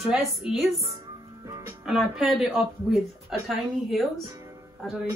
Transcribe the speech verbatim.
dress is, and I paired it up with a tiny heels. I don't know